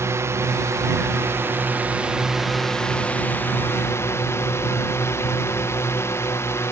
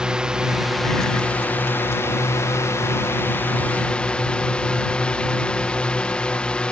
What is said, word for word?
(no speech)